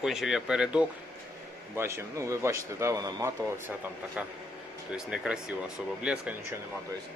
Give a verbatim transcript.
Кончив я передок, бачимо, ну ви бачите, да, вона матова вся там така, тобто некрасиво, особо блеска нічого нема, тобто